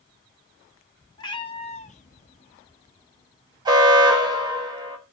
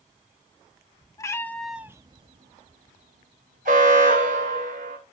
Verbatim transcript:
(no speech)